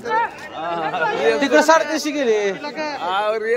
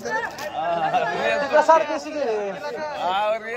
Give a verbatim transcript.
तिकडे सारखी गेली.